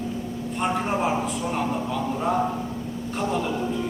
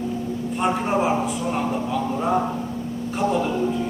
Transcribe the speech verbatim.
Farkına vardı son anda Pandora, kapadı kutuyu.